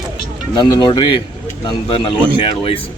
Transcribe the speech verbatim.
ನಂದು ನೋಡ್ರಿ, ನಂದು ನಲ್ವತ್ತೆರಡು ವಯಸ್ಸು.